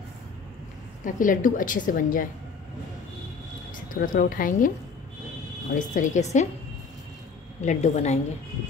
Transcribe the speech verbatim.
ताकि लड्डू अच्छे से बन जाए। इसे थोड़ा थोड़ा उठाएंगे और इस तरीके से लड्डू बनाएंगे।